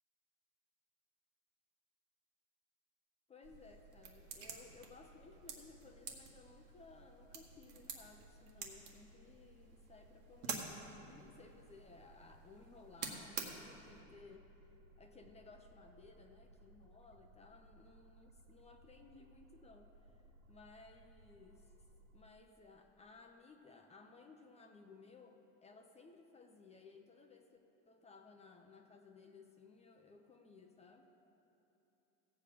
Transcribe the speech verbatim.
Pois é, cara. Eu, eu gosto muito de comida japonesa, mas eu nunca, nunca fiz em casa assim, não. Eu sempre saio pra comer. Não sei fazer a- um enrolado, tem que ter aquele negócio de madeira, né? Que enrola e tal. Não, não, não aprendi muito, não. Mas, mas a, a amiga, a mãe de um amigo meu, ela sempre fazia. E aí toda vez que eu, que eu tava na, na casa dele assim, eu, eu comia, sabe?